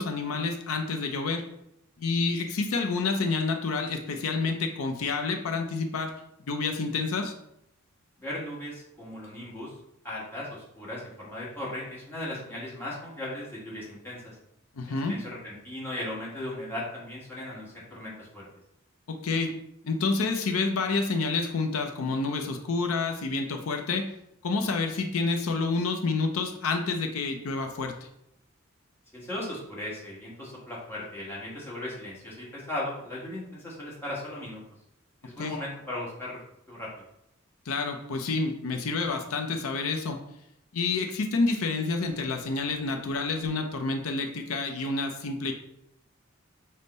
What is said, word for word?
animales antes de llover. ¿Y existe alguna señal natural especialmente confiable para anticipar lluvias intensas? Ver nubes cumulonimbus altas, oscuras, en forma de torre, es una de las señales más confiables de lluvias intensas. El Ujú. silencio repentino y el aumento de humedad también suelen anunciar tormentas fuertes. Ok, entonces si ves varias señales juntas como nubes oscuras y viento fuerte, ¿cómo saber si tienes solo unos minutos antes de que llueva fuerte? Si el cielo se oscurece, el viento sopla fuerte y el ambiente se vuelve silencioso y pesado, la lluvia intensa suele estar a solo minutos. Es Ok, buen momento para buscar refugio rápido. claro, pues sí, me sirve bastante saber eso. ¿Y existen diferencias entre las señales naturales de una tormenta eléctrica y una simple